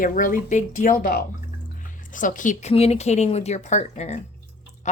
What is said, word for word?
A really big deal though. So keep communicating with your partner.